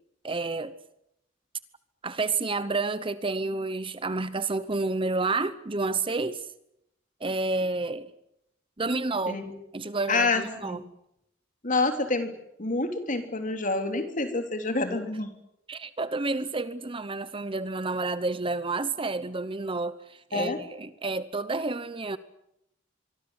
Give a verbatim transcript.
a pecinha branca e tem os, a marcação com o número lá, de um a seis. É, dominó. É. A gente gosta de jogar Ah, sim. dominó. Nossa, tem muito tempo que eu não jogo. Nem sei se eu sei jogar dominó. Eu também não sei muito não, mas na família do meu namorado eles levam a sério o dominó. É? É, é toda reunião.